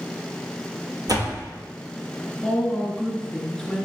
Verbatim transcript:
All our good things went